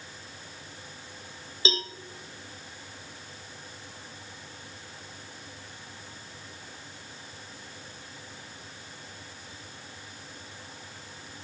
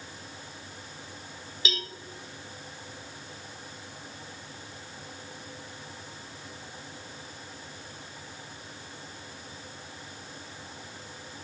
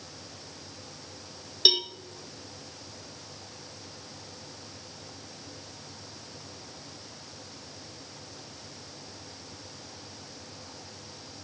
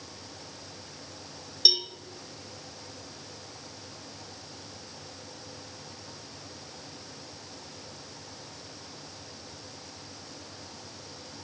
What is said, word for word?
(no speech)